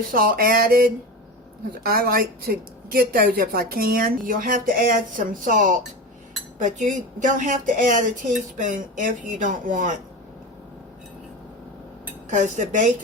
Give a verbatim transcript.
It's all added. I like to get those if I can. You'll have to add some salt, but you don't have to add a teaspoon if you don't want, because the bacon